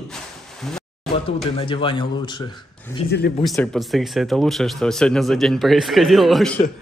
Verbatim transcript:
Батуты на диване лучше. Видели, Бустер подстригся? Это лучшее, что сегодня за день происходило вообще.